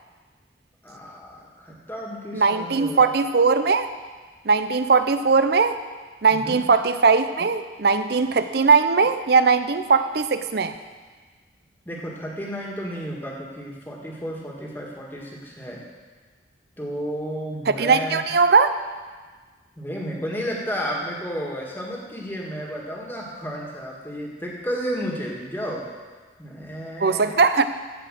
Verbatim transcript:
Nineteen forty four में, nineteen forty four में, nineteen forty five में, नाइनटीन थर्टी नाइन में या नाइनटीन फोर्टी सिक्स में? देखो थर्टी नाइन तो नहीं होगा क्योंकि forty four, forty five, forty six है, तो थर्टी नाइन क्यों नहीं होगा? वे मेरे को नहीं लगता, आप मेरे को ऐसा मत कीजिए, मैं बताऊंगा कौन सा, आप तो ये ट्रिक कर रहे हो मुझे, जाओ। हो सकता है